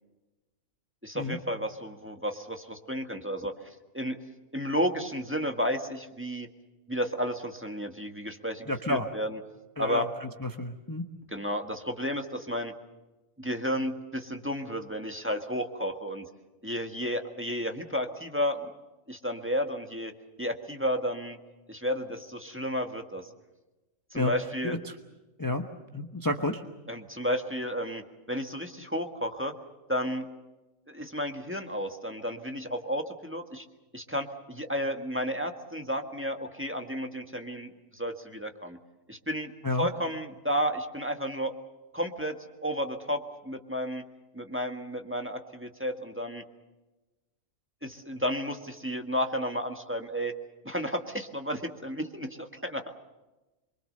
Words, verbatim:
Ist auf jeden Mhm. Fall was, wo wo was was was bringen könnte. Also, in im logischen Sinne weiß ich, wie wie das alles funktioniert, wie wie Gespräche Ja geführt klar. werden. Ja, ja, Aber auf jeden Fall. Mhm. genau, das Problem ist, dass mein Gehirn bisschen dumm wird, wenn ich halt hochkoche und je je je hyperaktiver ich dann werde und je je aktiver dann ich werde, desto schlimmer wird das. Zum Ja, Beispiel jetzt ja, hm, sag ruhig. ähm, zum Beispiel, ähm, wenn ich so richtig hochkoche, dann ist mein Gehirn aus. Dann dann bin ich auf Autopilot. Ich ich kann j äh, meine Ärztin sagt mir: „Okay, an dem und dem Termin sollst du wiederkommen.“ Ich bin Ja. vollkommen da. Ich bin einfach nur komplett over the top mit meinem mit meinem mit meiner Aktivität und dann ist dann musste ich sie nachher noch mal anschreiben: „Ey, wann habe ich noch mal den Termin? Ich habe keine Ahnung.“